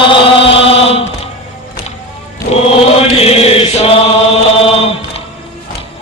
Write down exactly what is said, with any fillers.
Unisha